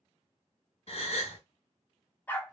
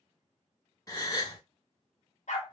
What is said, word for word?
(no speech)